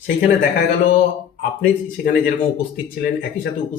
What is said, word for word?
সেইখানে দেখা গেল আপনি সেখানে যেরকম উপস্থিত ছিলেন, একই সাথে উপস্থিত